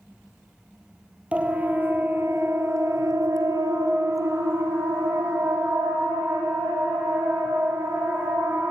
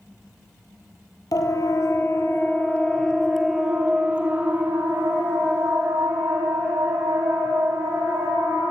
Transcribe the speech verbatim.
(no speech)